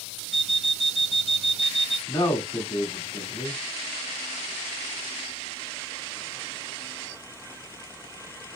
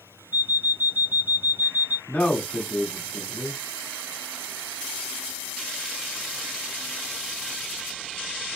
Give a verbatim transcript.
No, said David simply.